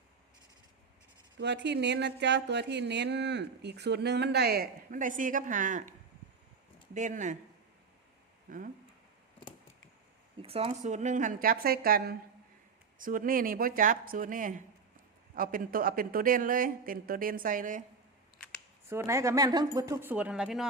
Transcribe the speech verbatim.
ตัวที่เน้นนะจ๊ะตัวที่เน้นอีกสูตรหนึ่งมันได้มันได้สี่กับห้าเด่นน่ะอีกสองสูตรหนึ่งหันจับใส่กันสูตรนี้นี่บ่จับสูตรนี้เอาเป็นตัวเอาเป็นตัวเด่นเลยเป็นตัวเด่นใส่เลยสูตรไหนก็แม่นทั้งทุกสูตรนั่นล่ะพี่น้อง